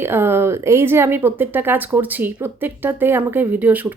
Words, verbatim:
এই যে আমি প্রত্যেকটা কাজ করছি, প্রত্যেকটাতে আমাকে ভিডিও শ্যুট